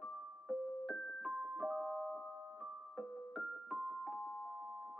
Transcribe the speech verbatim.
(no speech)